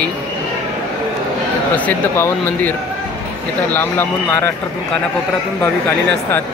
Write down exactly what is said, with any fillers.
प्रसिद्ध पावन मंदिर, इथं लांब लांबून महाराष्ट्रातून कानाकोपऱ्यातून भाविक आलेले असतात।